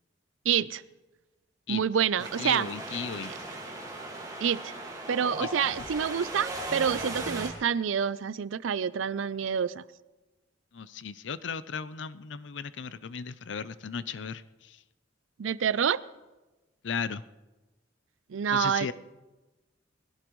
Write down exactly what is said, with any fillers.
It, muy It, buena. O sea, Io, It, Io, It. It. Pero, o It. sea, sí me gusta, pero siento que no es tan miedosa. Siento que hay otras más miedosas. No, sí, sí. Otra, otra, una, una muy buena que me recomiendes para verla esta noche, a ver. ¿De terror? Claro. No sé No, si